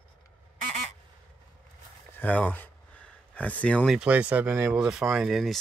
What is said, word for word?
So that's the only place I've been able to find any